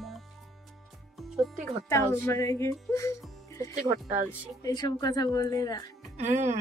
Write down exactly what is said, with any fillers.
সত্যি ঘরটা আলছি, সত্যি ঘরটা আলছি এইসব কথা বলে না।